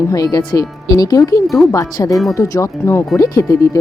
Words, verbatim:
হয়ে গেছে। এনেকেও কিন্তু বাচ্চাদের মতো যত্ন করে খেতে দিতে